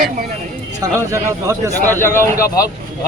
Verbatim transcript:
जगह जगह उनका भाव